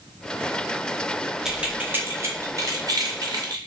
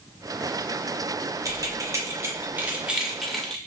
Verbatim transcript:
(no speech)